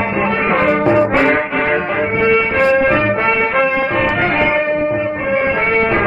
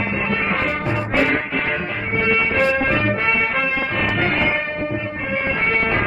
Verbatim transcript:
(no speech)